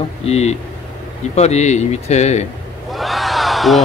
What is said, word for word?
이 이빨이 이 밑에 우와